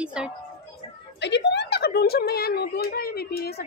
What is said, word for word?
Start. Ay, di pumunta ka doon sa may ano. Doon tayo pipili sa